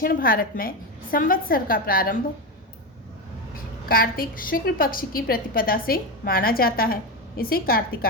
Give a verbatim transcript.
दक्षिण भारत में संवत्सर का प्रारंभ कार्तिक शुक्ल पक्ष की प्रतिपदा से माना जाता है। इसे कार्तिका